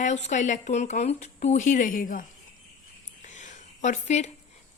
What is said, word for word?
है उसका electron count to ही रहेगा। और फिर